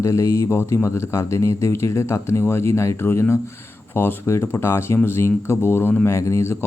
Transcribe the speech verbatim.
ਦੇ ਲਈ ਬਹੁਤ ਹੀ ਮਦਦ ਕਰਦੇ ਨੇ। ਇਸ ਦੇ ਵਿੱਚ ਜਿਹੜੇ ਤੱਤ ਨੇ ਉਹ ਹੈ ਜੀ nitrogen, phosphate, potassium, zinc, boron, manganese,